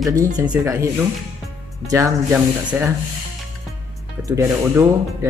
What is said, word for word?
Jadi sensor kat head tu jam, jam ni tak set lah. Lepas tu dia ada odo, dia